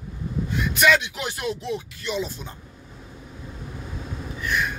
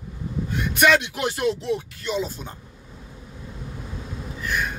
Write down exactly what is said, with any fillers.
Tell the coach say go kill all of una.